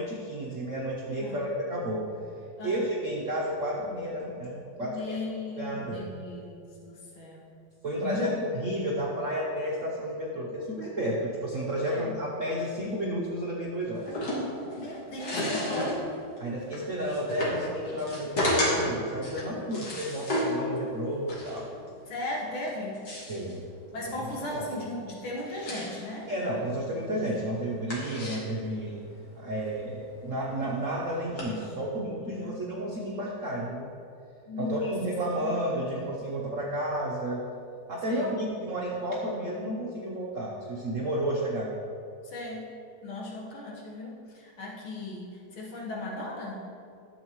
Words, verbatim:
meia-noite e quinze, meia-noite e meia que foi que acabou. Ah. Eu cheguei em casa quatro e meia da manhã. quatro e meia da manhã. Foi um trajeto horrível da praia até a estação de metrô, que é super perto. Tipo assim, um trajeto a pé de cinco minutos você levei dois horas. Ainda fiquei esperando até a estação de metrô. Sério? Teve? Teve. Mas confusão assim, de, de ter muita gente, né? É, não, confusão de ter muita gente. Não teve briga, não teve é, nada, nada além disso. Só por muito de você não conseguir embarcar. Né? Então todo mundo reclamando de não conseguir voltar pra casa. Até meu amigo que mora em Copa mesmo não conseguiu voltar, assim, demorou a chegar. Sei, não, chocante, viu? Aqui, você foi da Madonna?